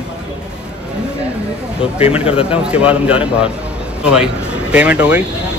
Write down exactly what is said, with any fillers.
तो पेमेंट कर देते हैं, उसके बाद हम जा रहे हैं बाहर। तो भाई पेमेंट हो गई,